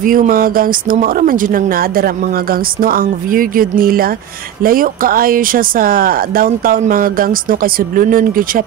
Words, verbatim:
view mga gangs no, maura man dyan ang naadara mga gangs no, ang view gyud nila layo kaayo siya sa downtown mga gangs no, kay sudlunon gyud siya